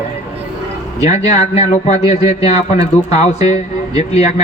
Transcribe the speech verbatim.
જ્યાં જ્યાં આજ્ઞા લોપાદે છે ત્યાં આપણને દુઃખ આવશે. જેટલી આજ્ઞા